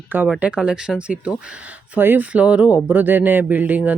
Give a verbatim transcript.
ಸಿಕ್ಕಾಬಟ್ಟೆ ಕಲೆಕ್ಷನ್ಸ್ ಇತ್ತು. Five floor ಒಬ್ರದೇನೆ building